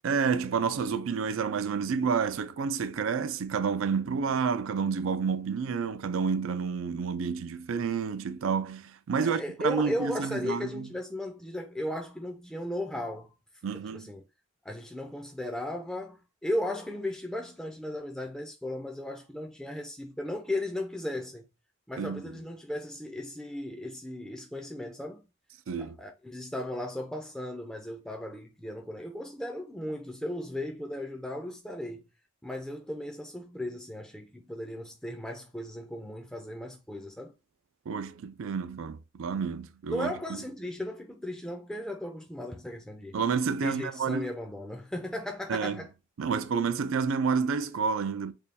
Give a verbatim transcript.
É, tipo, as nossas opiniões eram mais ou menos iguais, só que quando você cresce, cada um vai indo para o lado, cada um desenvolve uma opinião, cada um entra num, num ambiente diferente e tal. Mas eu acho que É, para eu, manter eu essa gostaria que a gente amizade. tivesse mantido. Eu acho que não tinha o know-how. Tipo Uhum, assim, a gente não considerava. Eu acho que eu investi bastante nas amizades da escola, mas eu acho que não tinha recíproca. Não que eles não quisessem, mas talvez eles uhum, não tivessem esse, esse, esse, esse conhecimento, sabe? sim. Eles estavam lá só passando, mas eu estava ali criando conexão. Eu considero muito. Se eu os ver e puder ajudá-los, eu estarei. Mas eu tomei essa surpresa, assim. Achei que poderíamos ter mais coisas em comum e fazer mais coisas, sabe? Poxa, que pena, Fábio. Lamento. Eu Não é uma acho coisa que, assim triste, eu não fico triste não, porque eu já estou acostumado com essa questão de pelo menos você tem as rejeição memórias. e abandono. É, não, mas pelo menos você tem as memórias da escola ainda.